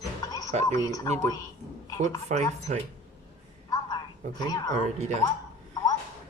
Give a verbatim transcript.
but you need to put five times. Okay, already done.